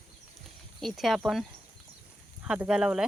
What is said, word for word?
इथे आपण हादगा लावलाय.